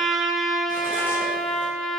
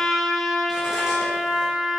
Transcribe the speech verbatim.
(no speech)